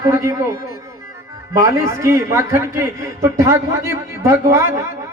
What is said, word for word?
ठाकुर जी को मालिश की, माखन की, तो ठाकुर जी भगवान